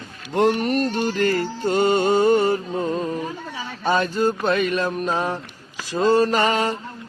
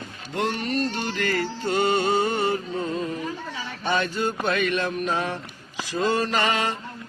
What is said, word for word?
বন্ধুরে তোর মন আজও পাইলাম না, সোনা